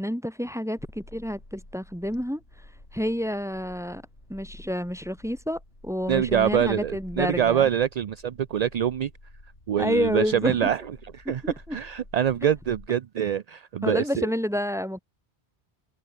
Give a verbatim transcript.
ان انت في حاجات كتير هتستخدمها هي مش مش رخيصة، ومش ان نرجع هي بقى الحاجات لل... نرجع بقى الدارجة. للاكل المسبك والاكل امي ايوه والبشاميل بالظبط. اللي عندي. انا بجد بجد هو ده ب... س- البشاميل ده